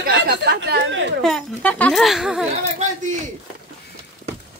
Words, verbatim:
Capaz está dando. ¡Dame, Wendy!